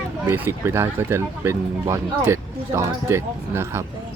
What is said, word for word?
เบสิกไปได้ก็จะเป็นบอลเจ็ดต่อเจ็ดนะครับ